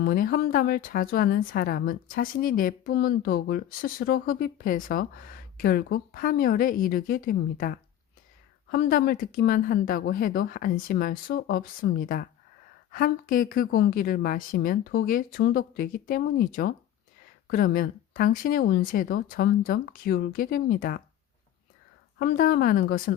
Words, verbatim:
때문에 험담을 자주 하는 사람은 자신이 내뿜은 독을 스스로 흡입해서 결국 파멸에 이르게 됩니다. 험담을 듣기만 한다고 해도 안심할 수 없습니다. 함께 그 공기를 마시면 독에 중독되기 때문이죠. 그러면 당신의 운세도 점점 기울게 됩니다. 험담하는 것은